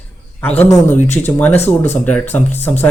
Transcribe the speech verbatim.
അകന്നു നിന്ന് വീക്ഷിച്ച് മനസ്സുകൊണ്ട് സംസാ